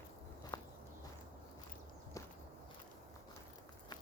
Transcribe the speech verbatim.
(no speech)